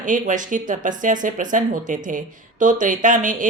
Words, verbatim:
एक वर्ष की तपस्या से प्रसन्न होते थे। तो त्रेता में